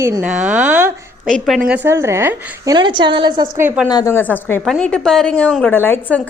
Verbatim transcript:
Wait பண்ணுங்க சொல்கிறேன். என்னோட சேனலை சப்ஸ்கிரைப் பண்ணாதவங்க சப்ஸ்கிரைப் பண்ணிவிட்டு பாருங்கள். உங்களோட லைக்ஸும்